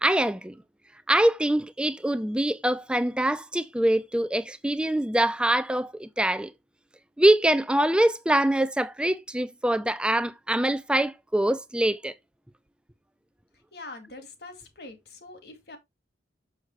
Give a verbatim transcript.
I agree. I think it would be a fantastic way to experience the heart of Italy. We can always plan a separate trip for the Am- Amalfi Coast later. Yeah, that's the spirit. So if